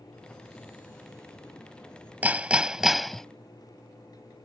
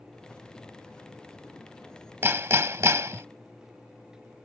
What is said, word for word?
(no speech)